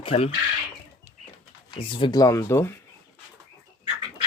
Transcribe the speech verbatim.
z wyglądu.